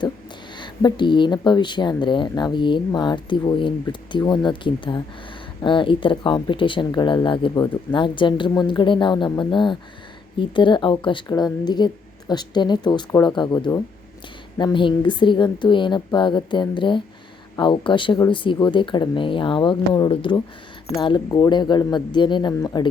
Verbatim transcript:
ಇತ್ತು. ಬಟ್ ಏನಪ್ಪ ವಿಷಯ ಅಂದರೆ, ನಾವು ಏನು ಮಾಡ್ತೀವೋ ಏನು ಬಿಡ್ತೀವೋ ಅನ್ನೋದಕ್ಕಿಂತ ಈ ಥರ ಕಾಂಪಿಟೇಷನ್ಗಳಲ್ಲಾಗಿರ್ಬೋದು, ನಾಲ್ಕು ಜನರ ಮುಂದ್ಗಡೆ ನಾವು ನಮ್ಮನ್ನು ಈ ಥರ ಅವಕಾಶಗಳೊಂದಿಗೆ ಅಷ್ಟೇ ತೋರಿಸ್ಕೊಳಕ್ಕಾಗೋದು. ನಮ್ಮ ಹೆಂಗಸರಿಗಂತೂ ಏನಪ್ಪ ಆಗುತ್ತೆ ಅಂದರೆ, ಅವಕಾಶಗಳು ಸಿಗೋದೇ ಕಡಿಮೆ. ಯಾವಾಗ ನೋಡಿದ್ರು ನಾಲ್ಕು ಗೋಡೆಗಳ ಮಧ್ಯೆ ನಮ್ಮ ಅಡುಗೆ